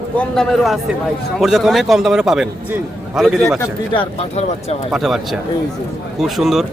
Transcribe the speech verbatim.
কম দামেরও আছে ভাই, পর্যায়ক্রমে কম দামেরও পাবেন। জি, ভালো বিডি বাচ্চা, বিডার পাঠার বাচ্চা ভাই, পাঠা বাচ্চা, এই যে খুব সুন্দর।